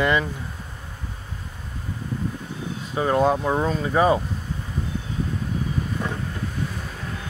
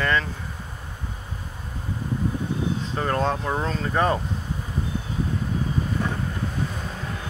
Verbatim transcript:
And still got a lot more room to go.